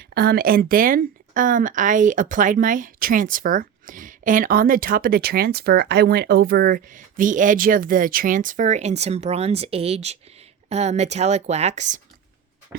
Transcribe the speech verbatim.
Um, and then um, I applied my transfer. And on the top of the transfer, I went over the edge of the transfer in some Bronze Age uh, metallic wax.